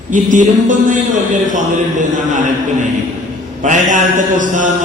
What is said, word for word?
ഈ തിരുമ്പുന്നതിന് വലിയൊരു ഫضലുണ്ട് എന്നാണ് അനൽപ്പിനെ. പഴയകാലത്തെ പുസ്തകം